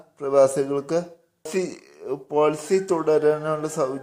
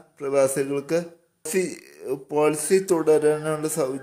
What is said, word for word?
പ്രവാസികൾക്ക് പോളിസി തുടരാനുള്ള സൗ